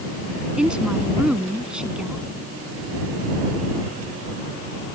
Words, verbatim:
"Into my room?" she gasped.